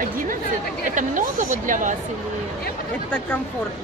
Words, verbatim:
одиннадцать? Это много вот для вас или? Это комфортно.